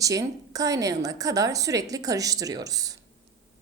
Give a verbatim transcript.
için kaynayana kadar sürekli karıştırıyoruz.